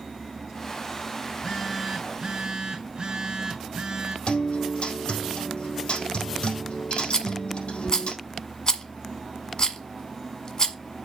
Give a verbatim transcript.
(no speech)